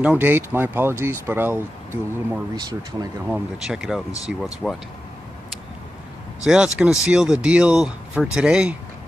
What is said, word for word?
No date, my apologies, but I'll do a little more research when I get home to check it out and see what's what. So yeah, that's going to seal the deal for today.